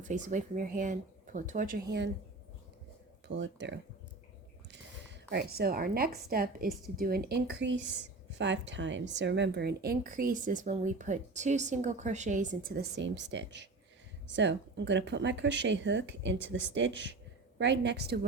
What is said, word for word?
Face away from your hand, pull it towards your hand, pull it through. All right, so our next step is to do an increase five times. So remember, an increase is when we put two single crochets into the same stitch. So I'm going to put my crochet hook into the stitch right next to where